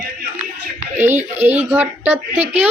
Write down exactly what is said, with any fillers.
এই এই ঘরটার থেকেও